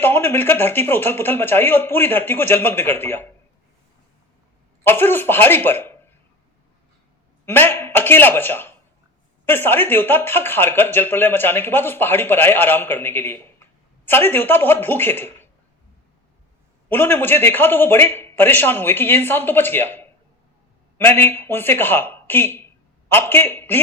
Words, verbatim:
देवताओं ने मिलकर धरती पर उथल पुथल मचाई और पूरी धरती को जलमग्न कर दिया। और फिर उस पहाड़ी पर मैं अकेला बचा। फिर सारे देवता थक हार कर जल प्रलय मचाने के बाद उस पहाड़ी पर आए आराम करने के लिए। सारे देवता बहुत भूखे थे। उन्होंने मुझे देखा तो वो बड़े परेशान हुए कि ये इंसान तो बच गया। मैंने उनसे कहा कि आपके लिए